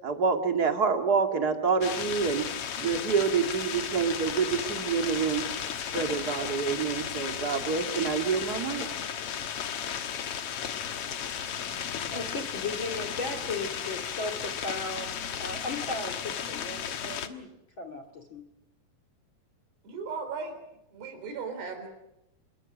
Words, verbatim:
I walked in that heart walk and I thought of you, and you're healed in Jesus' name. So good to see you in the room, Brother Bobby. Amen. So God bless, and I yield my mic. Sister Virginia, that is just so profound. Uh, I'm sorry, Sister Virginia. Let me turn off this. You all right? We we don't have